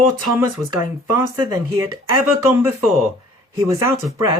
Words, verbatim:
Poor Thomas was going faster than he had ever gone before. He was out of breath